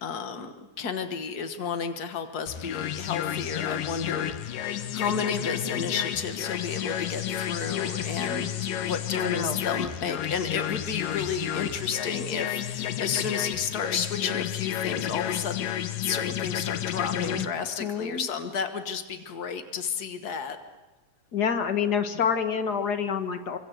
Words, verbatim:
um, Kennedy is wanting to help us be healthier. I wonder how many of his initiatives he'll be able to get through and what difference they'll make. And it would be really interesting if, as soon as he starts switching a few things, all of a sudden certain things start dropping drastically or something. That would just be great to see that. Yeah, I mean, they're starting in already on like the